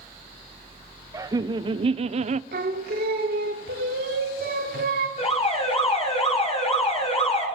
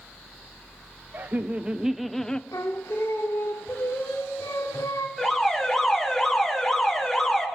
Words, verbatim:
(no speech)